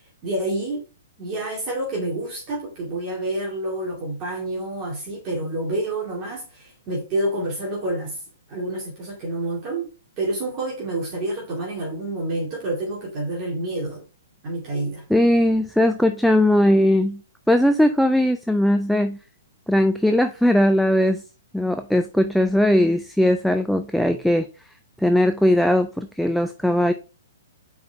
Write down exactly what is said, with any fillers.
De ahí ya es algo que me gusta porque voy a verlo, lo acompaño así, pero lo veo nomás, me quedo conversando con las algunas esposas que no montan, pero es un hobby que me gustaría retomar en algún momento, pero tengo que perder el miedo a mi caída. Sí, se escucha muy, pues ese hobby se me hace tranquila, pero a la vez yo escucho eso y sí es algo que hay que tener cuidado porque los caballos